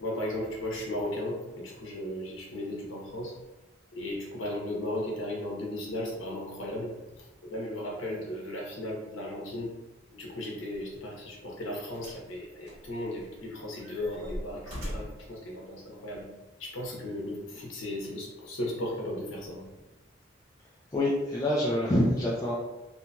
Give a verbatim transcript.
Moi, par exemple, tu vois, je suis marocain, et du coup, je, j'ai fait mes études en France. Et du coup, par exemple, le Maroc est arrivé en demi-finale, c'est vraiment incroyable. Et même, je me rappelle de, de la finale contre l'Argentine. Du coup, j'étais, j'étais parti supporter la France, il y avait, il y avait tout le monde, il y avait tous les Français dehors, dans les bars, et cetera. Franchement, c'était une ambiance incroyable. Je pense que le foot, c'est, c'est le seul sport capable de faire ça. Oui, et là, je, j'attends